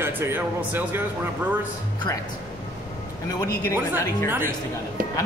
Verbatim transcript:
I tell you, yeah, we're both sales guys. We're not brewers. Correct. I mean, what are you getting a nutty characteristic out of it?